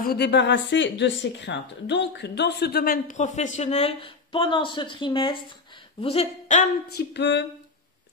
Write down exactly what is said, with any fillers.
vous débarrasser de ces craintes. Donc, dans ce domaine professionnel, pendant ce trimestre, vous êtes un petit peu